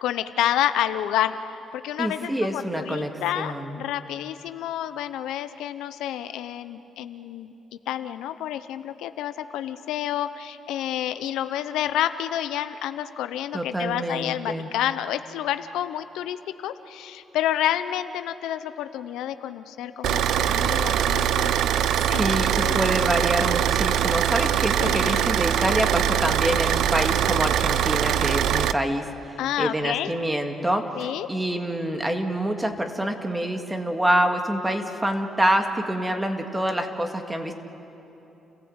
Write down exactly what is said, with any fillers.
conectada al lugar, porque uno a Y veces sí como es una turista, conexión. rapidísimo, bueno, ves que, no sé, en en Italia, ¿no?, por ejemplo, que te vas al Coliseo, eh, y lo ves de rápido y ya andas corriendo, que te vas ahí al Totalmente. Vaticano, estos lugares como muy turísticos, pero realmente no te das la oportunidad de conocer cómo es la vida, cómo son las Sí, y puede variar muchísimo. ¿Sabes que esto que dices de Italia pasó también en un país como Argentina, que es mi país, eh, Ah, de okey. nacimiento? Sí. Y, mm, hay muchas personas que me dicen: "Guau, es un país fantástico", y me hablan de todas las cosas que han vis